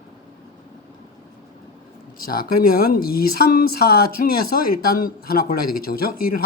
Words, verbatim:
자, 그러면 이, 삼, 사 중에서 일단 하나 골라야 되겠죠. 그죠? 일